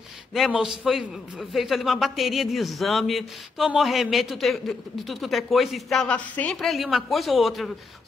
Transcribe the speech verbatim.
né, moço? Foi feita ali uma bateria de exame, tomou remédio de tudo quanto é coisa, e estava sempre ali uma coisa ou outra.